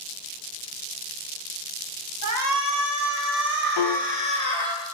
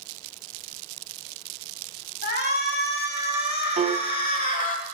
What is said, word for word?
(no speech)